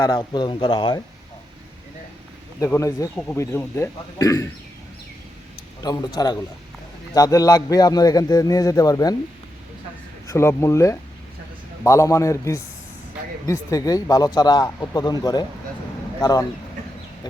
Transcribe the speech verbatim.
চারা উৎপাদন করা হয়। দেখুন এই যে কোকোপিটের মধ্যে টমেটো চারাগুলা, যাদের লাগবে আপনারা এখান থেকে নিয়ে যেতে পারবেন সুলভ মূল্যে। ভালো মানের বীজ বীজ থেকেই ভালো চারা উৎপাদন করে, কারণ